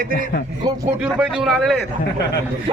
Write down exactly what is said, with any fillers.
कोटी रुपये देऊन आलेले आहेत.